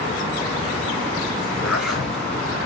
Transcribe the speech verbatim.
(no speech)